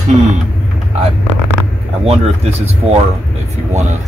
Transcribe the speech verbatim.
Hmm. I I wonder if this is for, if you want to